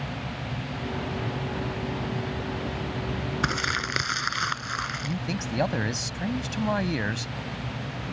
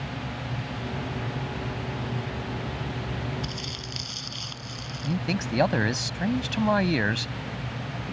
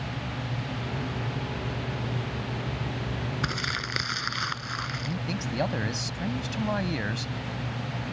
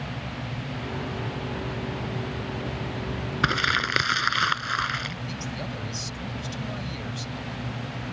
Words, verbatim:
One thinks the other is strange to my ears.